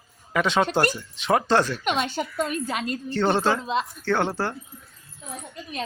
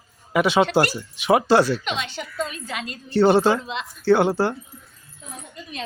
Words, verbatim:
একটা শর্ত আছে, শর্ত আছে। তোমার শর্ত আমি জানি, তুমি কি বলো তো, কি বলো তো?